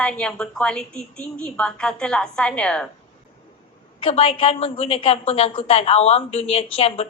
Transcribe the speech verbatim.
yang berkualiti tinggi bakal terlaksana. Kebaikan menggunakan pengangkutan awam dunia kian ber